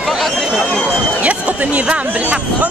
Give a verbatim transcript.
يسقط النظام بالحق.